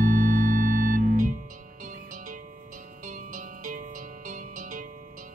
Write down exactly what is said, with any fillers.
(no speech)